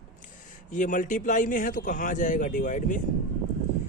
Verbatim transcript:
ये मल्टीप्लाई में है तो कहाँ आ जाएगा, डिवाइड में।